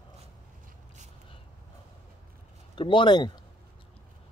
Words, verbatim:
Good morning.